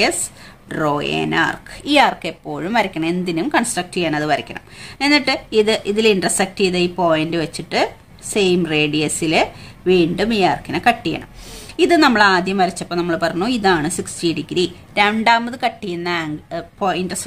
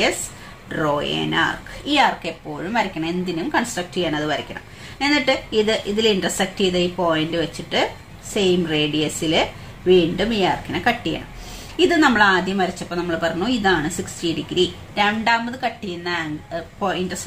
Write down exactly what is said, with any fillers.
Yes draw an arc. ഈ ആർക്ക് എപ്പോഴും വരയ്ക്കണം, എന്തിനും കൺസ്ട്രക്ട് ചെയ്യാൻ അത് വരയ്ക്കണം. എന്നിട്ട് ഇത് ഇതിൽ ഇന്റർസെക്ട് ചെയ്ത ഈ പോയിന്റ് വെച്ചിട്ട് സെയിം റേഡിയസിൽ വീണ്ടും ഈ ആർക്കിനെ കട്ട് ചെയ്യണം. ഇത് നമ്മൾ ആദ്യം വരച്ചപ്പോൾ നമ്മൾ പറഞ്ഞു ഇതാണ് സിക്സ്റ്റി ഡിഗ്രി. രണ്ടാമത് കട്ട് ചെയ്യുന്ന പോയിന്റ്